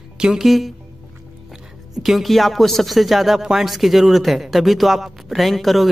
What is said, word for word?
क्योंकि क्योंकि आपको सबसे ज़्यादा पॉइंट्स की ज़रूरत है, तभी तो आप रैंक करोगे।